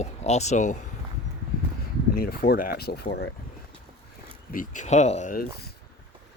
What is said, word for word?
Also, I need a Ford axle for it because